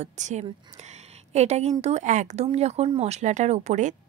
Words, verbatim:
হচ্ছে। এটা কিন্তু একদম যখন মশলাটার ওপরে